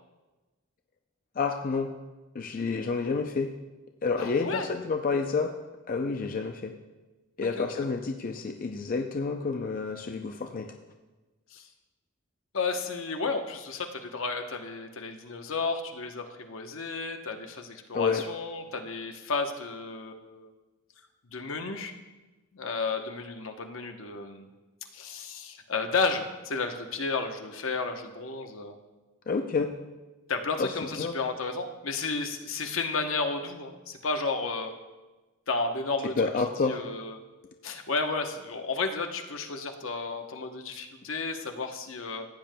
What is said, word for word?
Ah non, j'ai j'en ai jamais fait. Alors, il y Ah a une ouais? personne qui m'a parlé de ça. Ah oui, j'ai jamais fait et la OK, OK. personne m'a dit que c'est exactement comme, heu, celui de Fortnite. Bah, c'est ouais, en plus de ça, tu as les dra tu as les tu as les dinosaures, tu dois les apprivoiser, tu as les phases Ouais. d'exploration, tu as les phases de de menus, heu, de menus, non pas de menus, de, mmh, heu, d'âge. Tu sais, l'âge de pierre, l'âge de fer, l'âge de bronze, heu Ah OK. tu as plein de Ah, trucs c'est comme ça bien. super intéressants, mais c'est c'est c'est fait de manière, heu, doux, hein. C'est pas genre, heu, tu as un C'est énorme pas truc qui dit, hardcore. heu ouais, voilà, c'est en vrai, déjà, tu peux choisir ta ton mode de difficulté, savoir si, heu